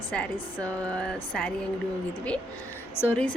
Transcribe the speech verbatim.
ಸ್ಯಾರೀಸ್ ಸ್ಯಾರಿ ಅಂಗಡಿ ಹೋಗಿದ್ವಿ. So recent